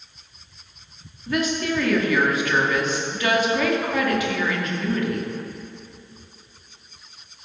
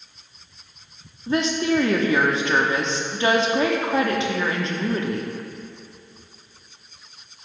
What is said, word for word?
This theory of yours, Jervis, does great credit to your ingenuity.